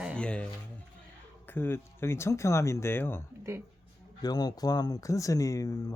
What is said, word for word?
예. 그 여기 청평암인데요. 네. 명호 구암 큰 스님